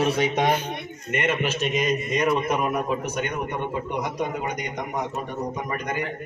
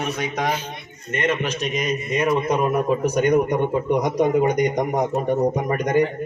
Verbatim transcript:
ಸಹಿತ ನೇರ ಪ್ರಶ್ನೆಗೆ ನೇರ ಉತ್ತರವನ್ನು ಕೊಟ್ಟು ಸರಿಯಾದ ಉತ್ತರ ಕೊಟ್ಟು ಹತ್ತು ಅಂಕಗಳೊಂದಿಗೆ ತಮ್ಮ ಅಕೌಂಟ್ ಅನ್ನು ಓಪನ್ ಮಾಡಿದ್ದಾರೆ.